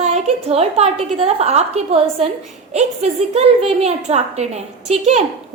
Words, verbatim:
है कि third party की तरफ आपके पर्सन एक फिजिकल वे में अट्रैक्टेड है, ठीक है।